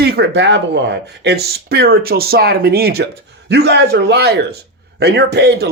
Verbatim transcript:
secret Babylon and spiritual Sodom and Egypt. You guys are liars, and you're paid to